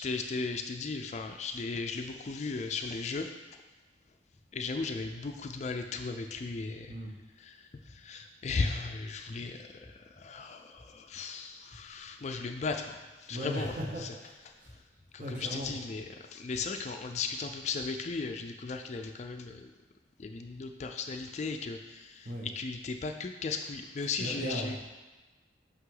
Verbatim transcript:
je t'ai, je t'ai dit, enfin, je l'ai, je l'ai beaucoup vu euh, sur les jeux. Et j'avoue, j'avais eu beaucoup de mal et tout avec lui. Et, mm. et euh, je voulais. Euh, moi, je voulais me battre. Vraiment. Comme, ouais, comme je t'ai dit. Mais, mais c'est vrai qu'en en discutant un peu plus avec lui, j'ai découvert qu'il avait quand même. Euh, il y avait une autre personnalité et, que, ouais. et qu'il n'était pas que casse-couille. Mais aussi, ouais, j'ai. j'ai